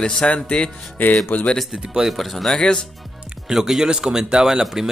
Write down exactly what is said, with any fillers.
interesante eh, pues ver este tipo de personajes. Lo que yo les comentaba en la primera